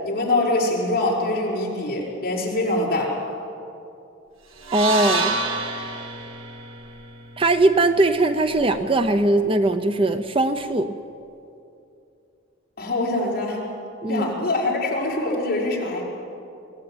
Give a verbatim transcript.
你问到这个形状，对这个谜底联系非常的大。哦，它一般对称它是两个还是那种就是双数？我想一下，两个还是双数？这个是啥？